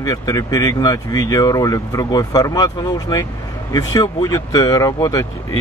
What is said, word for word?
конвертере перегнать видеоролик в другой формат, в нужный, и все будет работать